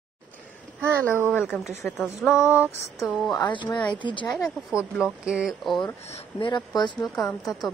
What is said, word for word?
Hello, welcome to Shweta's vlogs. तो आज मैं आई थी जायना का फोर्थ ब्लॉक के और मेरा पर्सनल काम था, तो